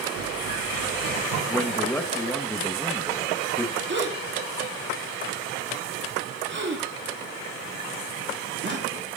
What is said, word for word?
When directly under the window, it